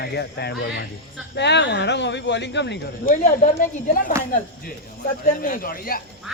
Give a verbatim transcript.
ત્રણ બોલ માંથી મારા મમ્મી બોલિંગ કેમ નહીં કરે બોલે અઢાર ને કીધે ને ફાઇનલ સત્તર ને